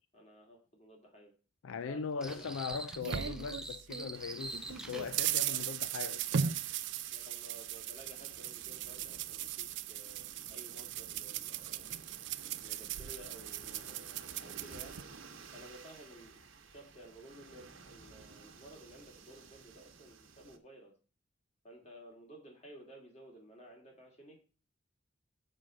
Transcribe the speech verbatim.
انا هاخد مضاد حيوي. على انه هو لسه ما يعرفش هو هياخد بس بكتيريا ولا فيروس، بس هو اساسي ياخد مضاد حيوي. لما بلاقي حتى لو الدكتور برضه اصلا مفيش اي مصدر للبكتيريا او او كده يعني، انا بفهم الشخص يعني بقول له ان المرض اللي عندك الدور البرد ده اصلا سببه فيروس، فانت المضاد الحيوي ده بيزود المناعه عندك عشان ايه؟